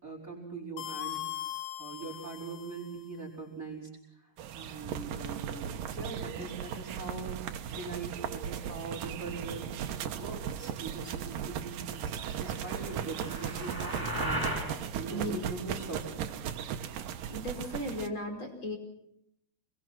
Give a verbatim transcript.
uh, come to you, and uh, your hard work will be recognized. And uh, yeah, that is, that is how the life, that is how the career works. You just need to be satisfied with what you have, and continue to push forward. Definitely, and at the